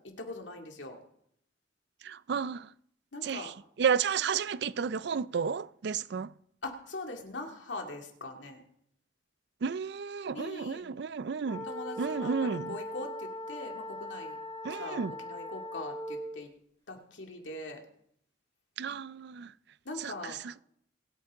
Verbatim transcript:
行ったことないんですよ。ああ、ぜひ。なんか、いや、じゃあ初めて行った時、本島ですか？あ、そうです。那覇ですかね。うーん、うん、に、うん、友達となんかうん、うん、うん、旅行行こうって言って、まあ、国内さあうん。沖縄行こうかって言って行ったきりで、ああ、なんそっかそっか。か